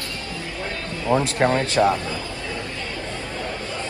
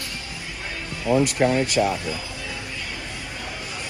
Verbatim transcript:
Orange County chapter.